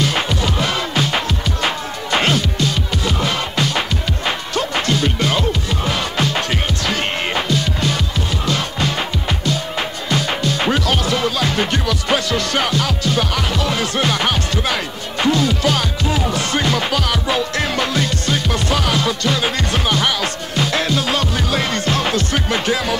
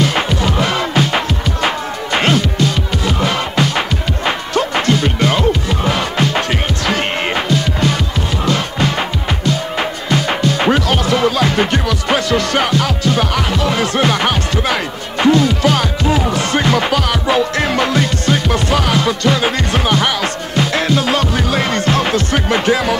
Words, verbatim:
Give a special shout out to the I-Owners in the house tonight. Groove Five Crew, Sigma Phi Rho, and Malik Sigma Psi fraternities in the house. And the lovely ladies of the Sigma Gamma